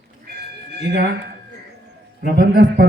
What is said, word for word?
ಈಗ ಪ್ರಬಂಧ